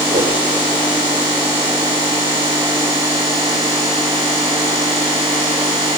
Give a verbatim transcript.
(no speech)